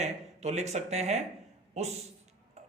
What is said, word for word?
तो लिख सकते हैं उस